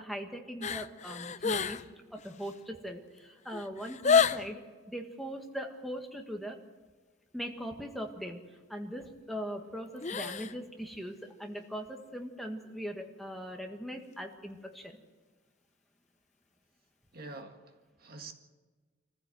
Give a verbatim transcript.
hijacking the uh, machineries of the host cell. Uh, once inside, they force the host to the make copies of them, and this uh, process damages tissues and causes symptoms we uh, recognize as infection. Yeah,